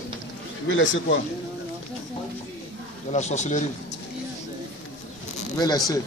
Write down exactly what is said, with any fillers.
Vous voulez laisser quoi? De la sorcellerie. Vous voulez laisser.